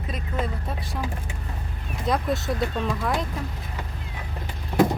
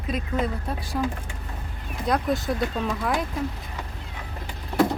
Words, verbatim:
крикливо. Так що дякую, що допомагаєте.